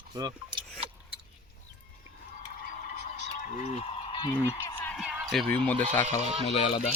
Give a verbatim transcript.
এই ভিউ মধ্যে চা খাওয়ার মজাই আলাদা।